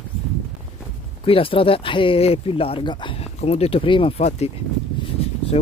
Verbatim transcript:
Qui la strada è più larga, come ho detto prima, infatti